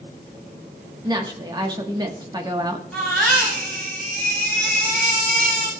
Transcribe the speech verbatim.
Naturally, I shall be missed if I go out.